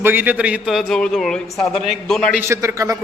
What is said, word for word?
बघितले तर इथं जवळजवळ एक साधारण एक दोन अडीचशे तर कला